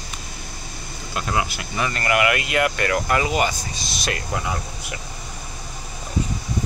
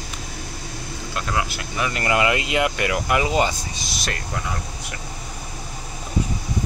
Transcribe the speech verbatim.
Para hacerlo, sí, no es ninguna maravilla, pero algo hace. Sí, bueno, algo, sí.